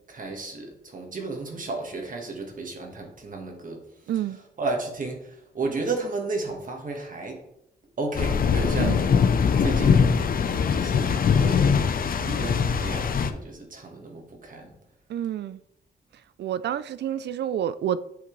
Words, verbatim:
开始，从基本上从小学开始就特别喜欢他听他们的歌，嗯，后来去听，我觉得他们那场发挥还 OK， 就像最近就是唱的那么不堪，嗯，我当时听，其实我我